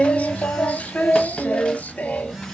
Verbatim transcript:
His best wishes, babe.